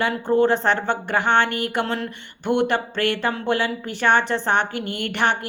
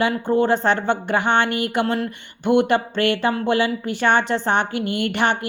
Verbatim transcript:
తన్ క్రూర సర్వగ్రహానీకమున్ భూత ప్రేతంబులన్ పిశాచ సాకి నీఢాకి